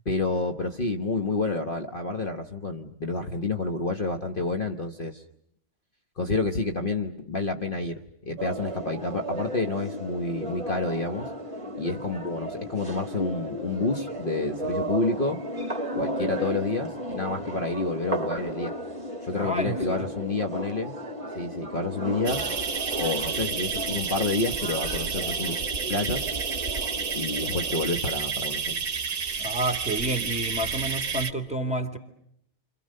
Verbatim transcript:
Pero, pero sí, muy, muy bueno, la verdad. Aparte la relación con, de los argentinos con los uruguayos es bastante buena, entonces considero que sí, que también vale la pena ir, eh, pegarse una escapadita. Apa- Aparte no es muy, muy caro, digamos, y es como, bueno, es como tomarse un, un bus de servicio público, cualquiera todos los días, nada más que para ir y volver a jugar en el día. Yo te Ah, recomendaría ¿en que vayas un día, ponele, sí, sí, que vayas un día, o no sé, si querés ir un par de días, pero a conocer las playas, y después te vuelves para, para Buenos Aires. Ah, qué bien. ¿Y más o menos cuánto toma el tren?